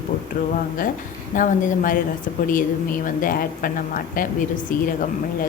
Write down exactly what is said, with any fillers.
போட்டுருவாங்க. நான் வந்து இந்த மாதிரி ரசப்பொடி எதுவுமே வந்து ஆட் பண்ண மாட்டேன். வெறும் சீரகம், மிளகு,